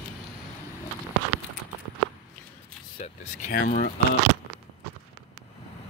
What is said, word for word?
Set this camera up.